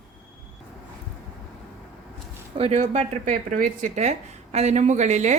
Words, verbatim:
ഒരു butter paper വിരിച്ചിട്ട് അതിന് മുകളിൽ